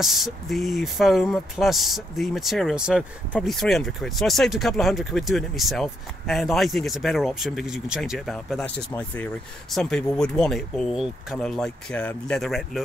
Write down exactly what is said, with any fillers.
plus the foam plus the material, so probably three hundred quid. So I saved a couple of hundred quid doing it myself, and I think it's a better option because you can change it about, but that's just my theory. Some people would want it all kind of like um, leatherette look.